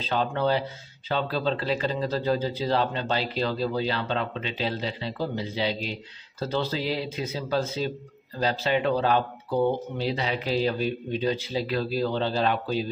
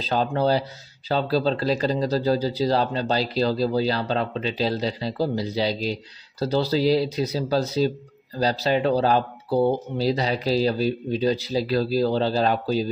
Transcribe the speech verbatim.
Shop now है, shop के ऊपर क्लिक करेंगे तो जो जो चीज़ आपने बाई की होगी वो यहाँ पर आपको डिटेल देखने को मिल जाएगी। तो दोस्तों ये थी सिंपल सी वेबसाइट और आपको उम्मीद है कि ये वीडियो अच्छी लगी होगी और अगर आपको ये